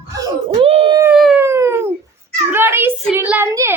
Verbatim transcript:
Oo! Kübra Reis sinirlendi.